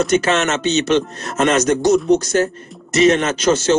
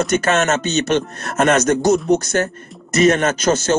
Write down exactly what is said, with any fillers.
kind of people. And as the good book say, dare not trust your